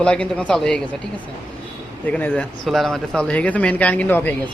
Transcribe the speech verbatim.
Solar কিন্তু এখন চালু হয়ে গেছে, ঠিক আছে। এখানে যে সোলার আমাদের চালু হয়ে গেছে, মেন কারেন্ট কিন্তু অফ হয়ে গেছে।